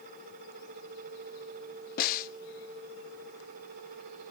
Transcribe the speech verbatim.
(no speech)